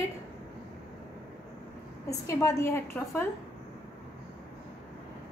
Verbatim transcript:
इसके बाद ये है ट्रफल,